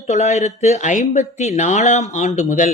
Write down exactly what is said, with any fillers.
தொள்ளாயிரத்து ஐம்பத்தி நாலாம் ஆண்டு முதல்